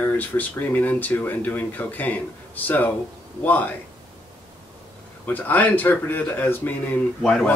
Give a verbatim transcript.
for screaming into and doing cocaine. So, why? Which I interpreted as meaning... Why do I